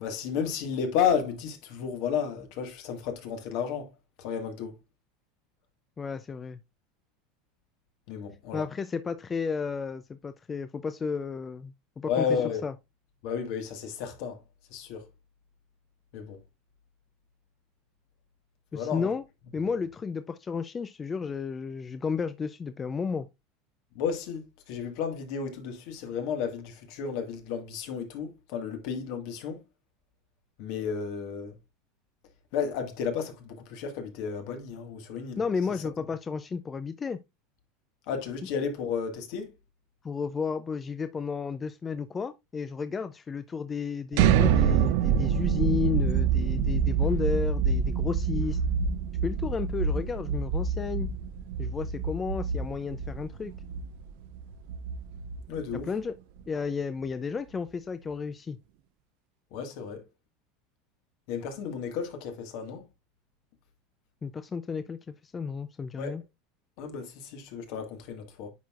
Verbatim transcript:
Bah, si, même s'il l'est pas, je me dis, c'est toujours, voilà, tu vois, je- ça me fera toujours rentrer de l'argent, travailler à McDo. Ouais, c'est vrai. Mais bon, Mais voilà. après, c'est pas très, euh, c'est pas très, faut pas se, faut pas Ouais, compter ouais, sur ouais. ça. Bah oui, bah oui, ça c'est certain, c'est sûr. Mais bon, Ou voilà, hein. sinon, mais moi, le truc de partir en Chine, je te jure, je, je gamberge dessus depuis un moment. Moi aussi, parce que j'ai vu plein de vidéos et tout dessus, c'est vraiment la ville du futur, la ville de l'ambition et tout, enfin le, le pays de l'ambition. Mais euh, bah, habiter là-bas, ça coûte beaucoup plus cher qu'habiter à Bali hein, ou sur une île, Non, mais c'est moi, je veux pas certain. partir en Chine pour habiter. Ah, tu veux juste y aller pour euh, tester? Pour revoir, bah, j'y vais pendant deux semaines ou quoi, et je regarde, je fais le tour des, des, tu vois, des, des- des usines, euh, des, des, des vendeurs, des, des grossistes. Je fais le tour un peu, je regarde, je me renseigne, je vois c'est comment, s'il y a moyen de faire un truc. Ouais, de Il y a plein ouf. de gens, il y a, il y a- bon, il y a des gens qui ont fait ça, qui ont réussi. Ouais, c'est vrai. Il y a une personne de mon école, je crois, qui a fait ça, non? Une personne de ton école qui a fait ça? Non, ça me dit Ouais. rien. Ah bah si, si, je te, je te raconterai une autre fois.